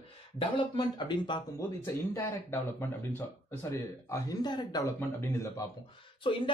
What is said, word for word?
Development அப்படின்னு பார்க்கும்போது it's indirect development அப்படின்னு சாரி இன்டைரக்ட் டெவலப்மெண்ட் அப்படின்னு இதுல பார்ப்போம். ஸோ